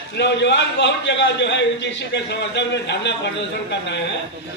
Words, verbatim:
नौजवान बहुत जगह जो है यूजीसी के समर्थन में धरना प्रदर्शन कर रहे हैं।